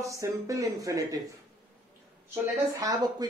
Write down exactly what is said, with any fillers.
Simple infinitive. So let us have a quick